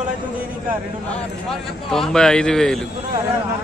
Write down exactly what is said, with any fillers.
తొంభై ఐదు వేలు